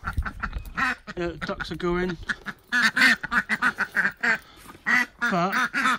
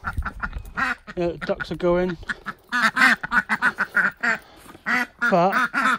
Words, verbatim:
Yeah, ducks are going. But